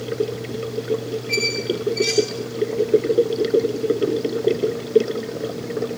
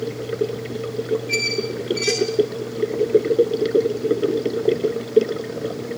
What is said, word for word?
(no speech)